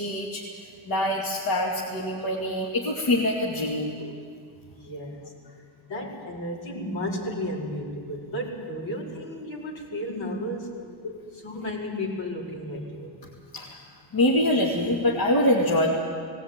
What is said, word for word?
stage, lights, fans screaming my name. It would feel like a dream. Yes, that energy must be unbeatable. But do you think you would feel nervous? So many people looking at you. Maybe a little, but I would enjoy it.